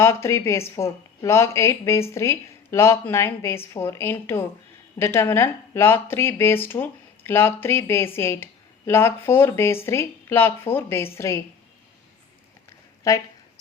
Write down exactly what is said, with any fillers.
log three base four, log eight base three, log nine base four into determinant log three base two, log three base eight, log four base three, log four base three. Right.